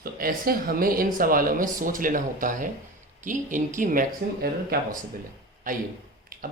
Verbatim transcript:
तो ऐसे हमें इन सवालों में सोच लेना होता है कि इनकी मैक्सिमम एरर क्या पॉसिबल है। आइए